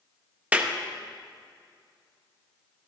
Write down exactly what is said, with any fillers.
(no speech)